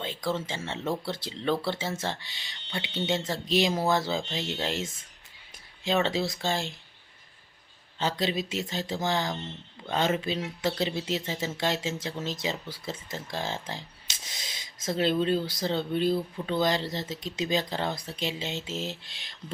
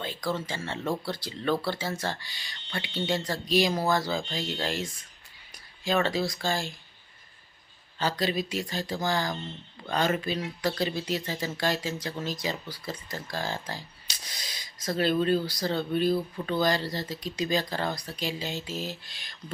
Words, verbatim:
पाय करून त्यांना लवकरची लवकर त्यांचा फटकीन त्यांचा गेम वाजवाय पाहिजे गाईस. एवढा दिवस काय आकर बी तेच आहे तर मग आरोपीन तकर बी तेच आहेत आणि काय त्यांच्याकडून विचारपूस करतात आणि काय आता सगळे व्हिडिओ सर्व व्हिडिओ फोटो व्हायरल झाले. किती बेकार अवस्था केली आहे ते.